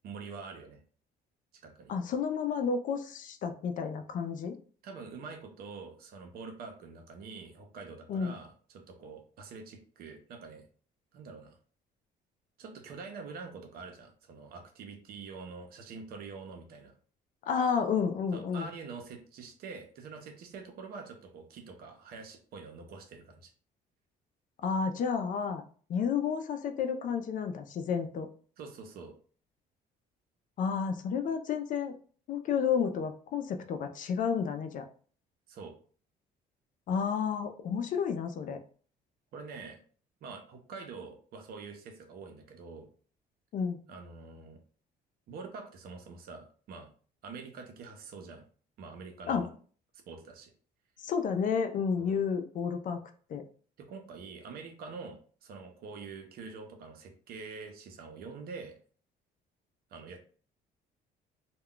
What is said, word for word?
森はあるよね、近くに。あ、そのまま残したみたいな感じ？多分うまいことそのボールパークの中に北海道だから、うん、ちょっとこうアスレチックなんかね、なんだろうな、ちょっと巨大なブランコとかあるじゃん、そのアクティビティ用の写真撮る用のみたいな。ああ、うんうんうん、ああいうのを設置して、でその設置してるところはちょっとこう木とか林っぽいのを残してる感じ。ああ、じゃあ融合させてる感じなんだ、自然と。そうそうそう。ああ、それは全然東京ドームとはコンセプトが違うんだね、じゃあ。そう。ああ、面白いな、それ。これね、まあ北海道はそういう施設が多いんだけど、うん、あのー、ボールパークってそもそもさ、まあアメリカ的発想じゃん。まあアメリカのスポーツだし。そうだね、うん、いうボールパークって。で、今回アメリカのそのこういう球場とかの設計士さんを呼んで、あのや